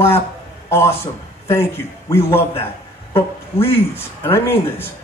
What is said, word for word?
Awesome. Thank you. We love that. But please, and I mean this,